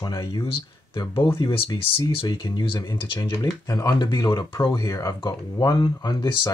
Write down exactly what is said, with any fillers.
one I use. They're both U S B C, so you can use them interchangeably. And on the B-Loader Pro here, I've got one on this side